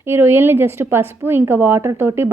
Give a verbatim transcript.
ఈ రొయ్యల్ని జస్ట్ పసుపు ఇంకా వాటర్ తోటి